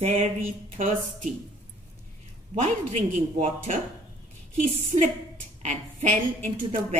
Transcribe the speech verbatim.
very thirsty. While drinking water, he slipped and fell into the well.